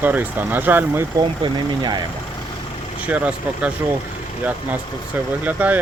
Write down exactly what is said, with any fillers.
Корисно. На жаль, ми помпи не міняємо. Ще раз покажу, як у нас тут все виглядає.